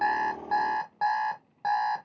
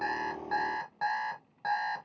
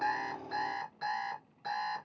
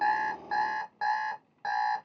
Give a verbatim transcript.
(no speech)